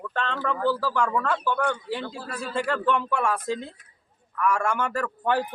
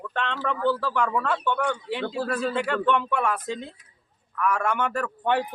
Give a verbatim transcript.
ওটা আমরা বলতে পারবো না, তবে এনটিপিসি থেকে দমকল আসেনি আর আমাদের ক্ষয়